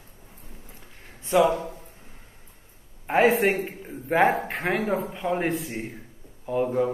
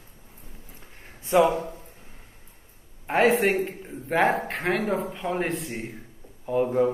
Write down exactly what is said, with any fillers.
So I think that kind of policy, although